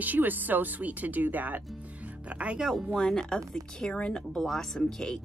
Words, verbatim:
She was so sweet to do that. But I got one of the Karen Blossom cake.